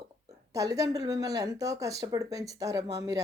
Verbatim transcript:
తల్లిదండ్రులు మిమ్మల్ని ఎంతో కష్టపడి పెంచుతారమ్మా. మీరు